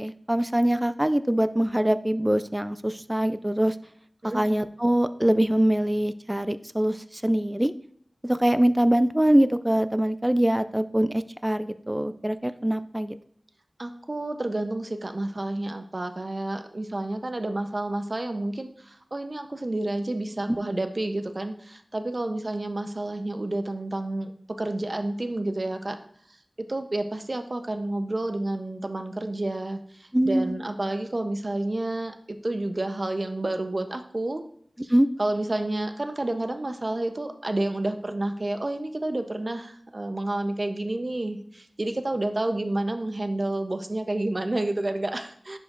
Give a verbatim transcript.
Oke, kalau misalnya Kakak gitu buat menghadapi bos yang susah gitu, terus Mhm. Kakaknya tuh lebih memilih cari solusi sendiri, atau kayak minta bantuan gitu ke teman kerja ataupun H R gitu, kira-kira kenapa gitu? Aku tergantung sih Kak masalahnya apa, kayak misalnya kan ada masalah-masalah yang mungkin, "Oh ini aku sendiri aja bisa aku hadapi," gitu kan. Tapi kalau misalnya masalahnya udah tentang pekerjaan tim gitu ya Kak, itu ya pasti aku akan ngobrol dengan teman kerja. Mmm, Dan apalagi kalau misalnya itu juga hal yang baru buat aku, mhm, kalau misalnya kan kadang-kadang masalah itu ada yang udah pernah kayak, "Oh ini kita udah pernah, eee, mengalami kayak gini nih." Jadi kita udah tahu gimana meng-handle bosnya kayak gimana gitu kan, Kak.